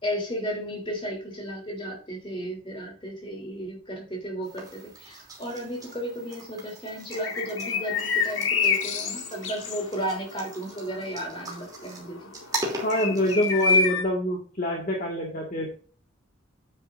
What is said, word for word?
ऐसे गर्मी पे साइकिल चला के जाते थे, फिर आते थे, ये करते थे, वो करते थे। और अभी तो कभी कभी ऐसा होता है फैन चला के जब भी गर्मी के टाइम पे लेते रहो तब बस वो पुराने कार्टून्स वगैरह याद आने लगते हैं मुझे। हाँ, तो एकदम वो वाले मतलब फ्लैशबैक आने लग जाते हैं।